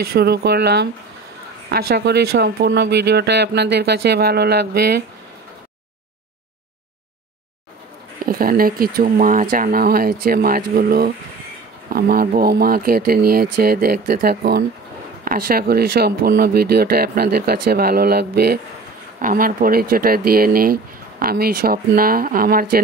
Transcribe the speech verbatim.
শুরু করলাম। আশা করি সম্পূর্ণ ভিডিওটাই আপনাদের কাছে ভালো লাগবে। এখানে কিছু মাছ আনা হয়েছে, মাছগুলো আমার বৌমা কেটে নিয়েছে, দেখতে থাকুন। আশা করি সম্পূর্ণ ভিডিওটা আপনাদের কাছে ভালো লাগবে। আমার পরিচয়টা দিয়ে নেই, আমি স্বপ্না। আমার চ্যানেল